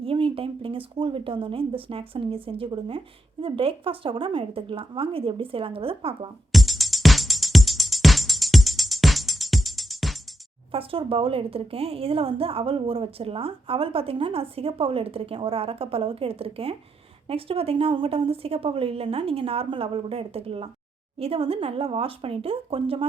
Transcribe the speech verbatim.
Evening time பிள்ளைங்க school விட்டு வந்தோடனே இந்த ஸ்நாக்ஸை நீங்கள் செஞ்சு கொடுங்க. இது பிரேக்ஃபாஸ்ட்டாக கூட நம்ம எடுத்துக்கலாம். வாங்க இது எப்படி செய்யலாங்கிறத பார்க்கலாம். ஃபஸ்ட்டு ஒரு பவுல் எடுத்திருக்கேன். இதில் வந்து அவல் ஊற வச்சிடலாம். அவல் பார்த்திங்கன்னா நான் சிகப்பு அவல் எடுத்திருக்கேன், ஒரு அரை கப் அளவுக்கு எடுத்திருக்கேன். நெக்ஸ்ட்டு பார்த்திங்கன்னா உங்கள்கிட்ட வந்து சிகப்பு அவல் இல்லைன்னா நீங்கள் நார்மல் அவல் கூட எடுத்துக்கலாம். இதை வந்து நல்லா வாஷ் பண்ணிவிட்டு கொஞ்சமாக